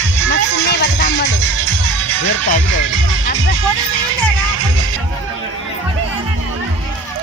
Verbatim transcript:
మస్తున్నాయి బతుకమ్మలు వేర్ పాగు అబ్బా కొడి నీళ్ళరా